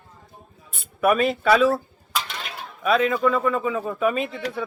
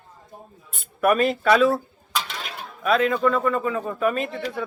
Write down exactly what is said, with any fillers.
Tommy कालू अरे नको नको नको नको टॉमी तिथेच